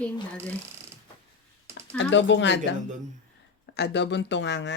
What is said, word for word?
King bagay. Adobo nga daw. Adobong tunganga.